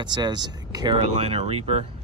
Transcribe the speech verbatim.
That says Carolina Reaper.